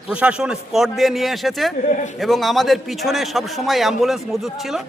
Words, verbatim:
প্রশাসন স্পট দিয়ে নিয়ে এসেছে এবং আমাদের পিছনে সব সময় অ্যাম্বুলেন্স মজুদ ছিল।